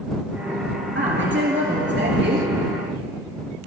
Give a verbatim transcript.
Ah, mais tiens-moi, salut!